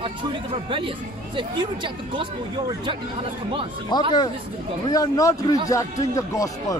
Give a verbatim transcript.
are truly the rebellious. So if you reject the gospel, you're rejecting Allah's commands. So you okay, have to listen to the gospel. We are not you rejecting the gospel.